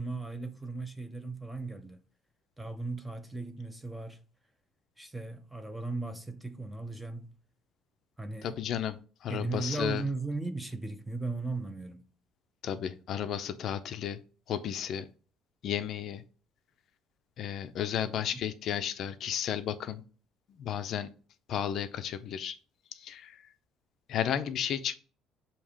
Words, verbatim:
Ama aile kurma şeylerim falan geldi. Daha bunun tatile gitmesi var. İşte arabadan bahsettik, onu alacağım. Hani Tabii canım. elimizde Arabası, avucumuzda niye bir şey birikmiyor ben onu anlamıyorum. tabii. Arabası, tatili, hobisi, yemeği, e, özel başka ihtiyaçlar, kişisel bakım bazen pahalıya kaçabilir. Herhangi bir şey